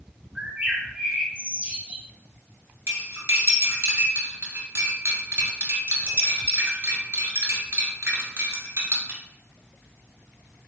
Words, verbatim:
(no speech)